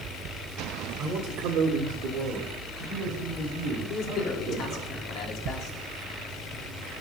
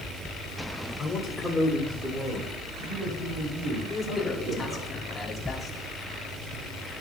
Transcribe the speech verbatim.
I want to come out into the world. What do you think of you? He was a bit of a task, but at his best.